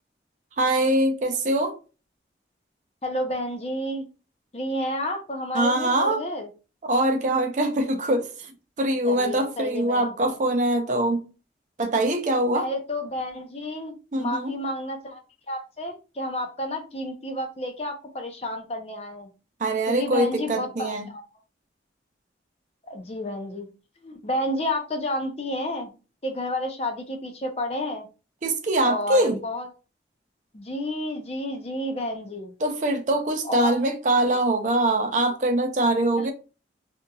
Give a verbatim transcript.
हाय, कैसे हो? हेलो बहन जी। फ्री हैं आप हमारे हाँ लिए हाँ। थोड़ी देर? और क्या और क्या बिल्कुल फ्री हूँ, मैं तो चलिए फ्री चलिए हूँ। बहन आपका जी। फोन है तो बताइए क्या हुआ। पहले तो बहन जी हम्म। माफी मांगना चाहेंगे आपसे कि हम आपका ना कीमती वक्त लेके आपको परेशान करने आए हैं। अरे अरे, क्योंकि कोई बहन जी दिक्कत बहुत नहीं है। परेशान है जी बहन जी। बहन जी आप तो जानती हैं कि घर वाले शादी के पीछे पड़े हैं। किसकी? आपकी? और बहुत जी जी जी बहन जी। तो फिर तो कुछ दाल और में काला होगा। आप करना चाह रहे होगे।